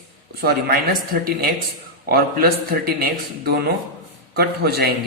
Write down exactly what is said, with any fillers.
Sorry minus thirteen x और plus thirteen x दोनों cut हो जाएंगे।